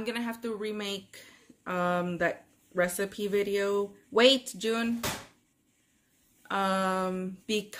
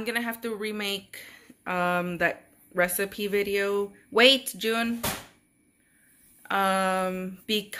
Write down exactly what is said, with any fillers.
I'm gonna have to remake um, that recipe video. Wait, June. Um, because